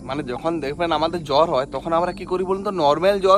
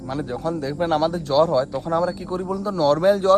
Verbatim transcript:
মানে যখন দেখবেন আমাদের জ্বর হয় তখন আমরা কি করি বলুন তো, নর্মাল জ্বর